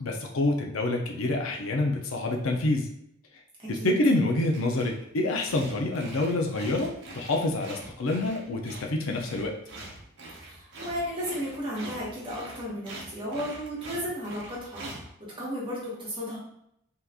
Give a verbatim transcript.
بس قوة الدولة الكبيرة أحيانًا بتصعب التنفيذ. أكيد. تفتكري من وجهة نظرِك إيه أحسن طريقة لدولة صغيرة تحافظ على استقلالها وتستفيد في نفس الوقت؟ هو يعني لازم يكون عندها أكيد أكتر من اختيار وتوازن علاقاتها وتقوي برضه اقتصادها.